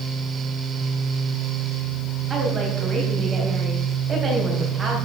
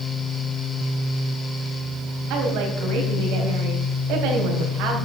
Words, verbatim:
I would like greatly to get married, if anyone would have me.